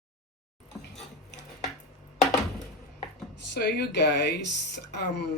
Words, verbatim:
So you guys, um